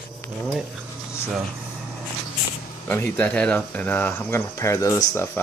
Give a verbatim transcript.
Alright, so I'm gonna heat that head up, and uh, I'm gonna prepare the other stuff.